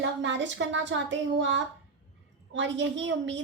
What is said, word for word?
love marriage करना चाहते हो आप और यही उम्मीद